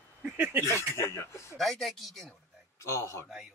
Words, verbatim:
いやいやいや。大体聞いてんの俺大体。ああはい。内容。